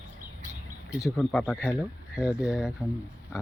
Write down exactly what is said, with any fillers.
কিছুক্ষণ পাতা খাইলো, খেয়ে দিয়ে এখন